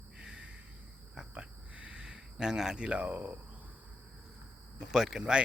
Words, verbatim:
พักก่อนหน้างานที่เรามาเปิดกันไว้